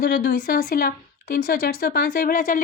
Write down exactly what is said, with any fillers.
ଧର ଦୁଇଶହ ଆସିଲା, ତିନିଶହ ଚାରିଶହ ପାଞ୍ଚଶହ ଏଇଭଳିଆ ଚାଲି